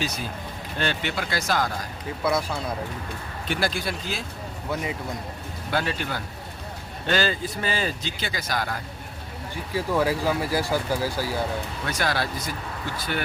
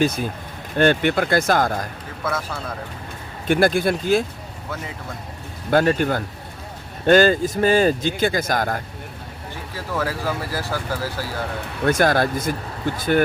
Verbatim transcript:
C paper कैसा आ रहा है? पेपर आसान आ रहा है बिल्कुल। कितना क्वेश्चन किए? One eight one one eighty one. इसमें जीके कैसा आ रहा है? जीके तो हर एग्जाम में जैसा था वैसा ही आ रहा है। वैसा आ रहा है जैसे कुछ